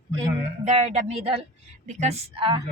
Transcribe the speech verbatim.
in there the middle because uh,